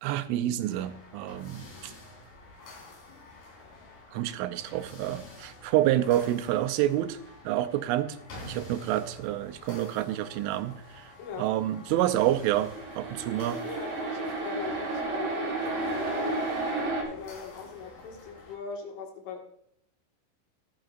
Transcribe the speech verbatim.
Ach, wie hießen sie? Ähm, komme ich gerade nicht drauf. Äh, Vorband war auf jeden Fall auch sehr gut, äh, auch bekannt. Ich habe nur gerade, äh, ich komme nur gerade nicht auf die Namen. Ja. Ähm, sowas auch, ja, ab und zu mal.